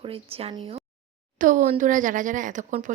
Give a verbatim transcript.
করে জানিও। তো বন্ধুরা, যারা যারা এতক্ষণ